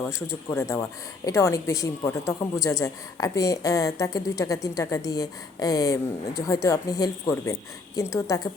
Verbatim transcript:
দেওয়া, সুযোগ করে দেওয়া, এটা অনেক বেশি ইম্পর্টেন্ট। তখন বোঝা যায় আপনি তাকে দুই টাকা তিন টাকা দিয়ে হয়তো আপনি হেল্প করবেন, কিন্তু তাকে